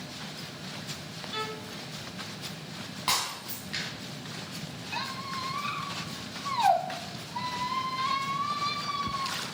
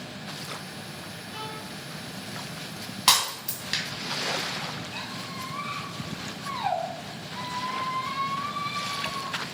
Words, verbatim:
(no speech)